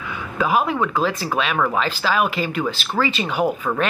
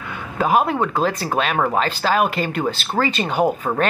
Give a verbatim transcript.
The Hollywood glitz and glamour lifestyle came to a screeching halt for Randy